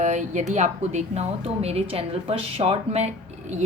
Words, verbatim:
यदि आपको देखना हो तो मेरे चैनल पर शॉर्ट में